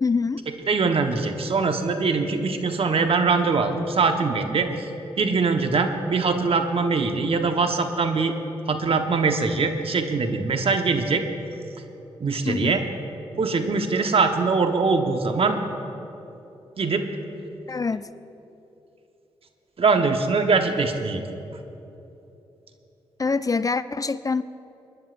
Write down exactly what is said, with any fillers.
Hı hı. Bu şekilde yönlendirecek. Sonrasında diyelim ki üç gün sonraya ben randevu aldım. Saatim belli. Bir gün önceden bir hatırlatma maili ya da WhatsApp'tan bir hatırlatma mesajı şeklinde bir mesaj gelecek Hı müşteriye. hı. Bu şekilde müşteri saatinde orada olduğu zaman gidip Evet. randevusunu gerçekleştirecek. Evet ya gerçekten